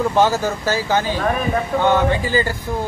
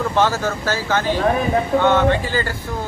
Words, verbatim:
బాగా దొరుకుతాయి, కానీ వెంటిలేటర్స్